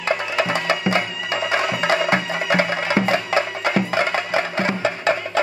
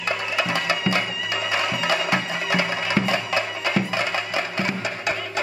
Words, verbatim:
(no speech)